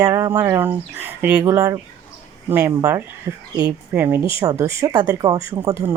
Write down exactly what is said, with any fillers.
যারা আমার regular member এই ফ্যামিলির সদস্য তাদেরকে অসংখ্য ধন্যবাদ।